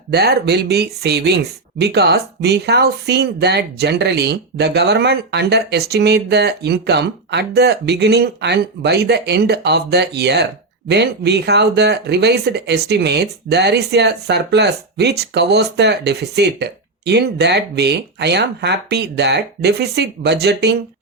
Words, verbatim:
there will be savings, because we have seen that generally the government underestimate the income at the beginning and by the end of the year. When we have the revised estimates, there is a surplus which covers the deficit. In that way, I am happy that deficit budgeting